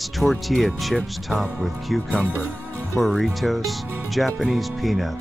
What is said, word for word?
Tortilla chips topped with cucumber, Corritos, Japanese peanut.